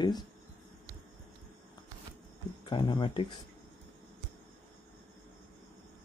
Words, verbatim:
is kinematics.